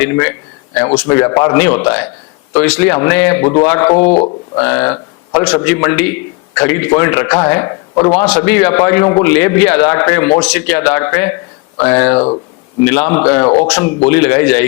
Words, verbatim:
दिन में उसमें व्यापार नहीं होता है, तो इसलिए हमने बुधवार को फल सब्जी मंडी खरीद पॉइंट रखा है और वहां सभी व्यापारियों को लेब के आधार पे, मोर्चे के आधार पे नीलाम ऑक्शन बोली लगाई जाएगी।